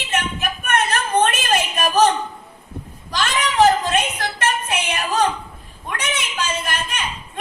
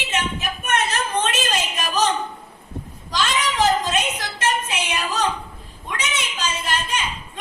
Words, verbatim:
எப்பொழுதும் மூடி வைக்கவும், வாரம் ஒரு முறை சுத்தம் செய்யவும், உடலை பாதுகாக்க